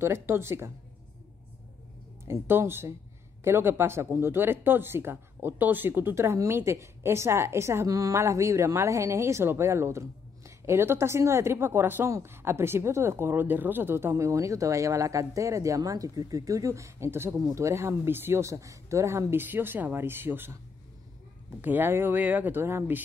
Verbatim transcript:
tú eres tóxica. Entonces, ¿qué es lo que pasa? Cuando tú eres tóxica o tóxico, tú transmites esa, esas malas vibras, malas energías y se lo pega al otro. El otro está haciendo de tripa corazón. Al principio tú de color de rosa, tú estás muy bonito, te va a llevar la cartera, el diamante, chu, chu, chu, chu. Entonces, como tú eres ambiciosa, tú eres ambiciosa y avariciosa. Porque ya yo veo que tú eres ambiciosa.